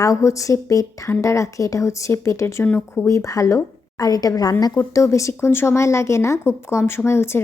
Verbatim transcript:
লাউ হচ্ছে পেট ঠান্ডা রাখে, এটা হচ্ছে পেটের জন্য খুবই ভালো। আর এটা রান্না করতেও বেশিক্ষণ সময় লাগে না, খুব কম সময় হচ্ছে